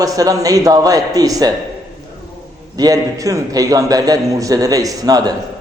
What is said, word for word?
Aleyhisselam neyi dava ettiyse diğer bütün peygamberler mucizelere istinad eder.